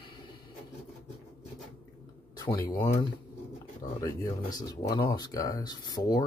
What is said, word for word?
twenty-one. Oh, they're giving us as one-offs, guys. Four.